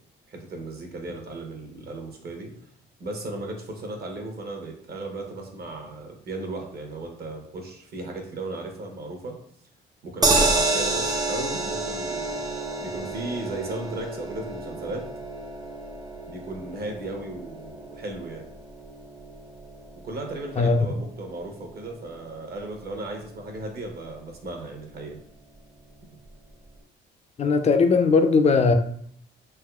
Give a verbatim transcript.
حته المزيكا دي، انا اتعلم الاله الموسيقيه دي، بس انا ما جاتش فرصه ان انا اتعلمه، فانا بقيت اغلب الوقت بسمع بيانو لوحده. يعني هو انت تخش في حاجات كتير انا عارفها معروفه ممكن أسمع بيانو، أو ممكن بيكون في زي ساوند تراكس او كده في المسلسلات بيكون هادي قوي وحلو يعني، وكلها تقريبا حاجات بتبقى ممكن تبقى معروفه وكده، فاغلب الوقت لو انا عايز اسمع حاجه هاديه ب- بسمعها يعني الحقيقه. انا تقريبا برضو